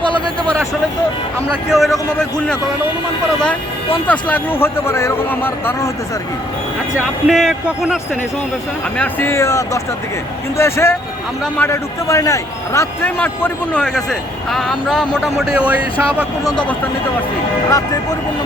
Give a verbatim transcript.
বলা যেতে পারে আসলে তো আমরা কেউ এরকমভাবে ঘুরি না, তবে অনুমান করা যায় পঞ্চাশ লাখ লোক হতে পারে, এরকম আমার ধারণা হতেছে আর কি। আচ্ছা, আপনি কখন আসছেন এই সমাবেশে? আমি আসছি দশটার দিকে, কিন্তু এসে আমরা মাঠে ঢুকতে পারি নাই, রাত্রেই মাঠ পরিপূর্ণ হয়ে গেছে। আমরা মোটামুটি ওই শাহবাগ পর্যন্ত অবস্থান নিতে পারছি, রাত্রেই পরিপূর্ণ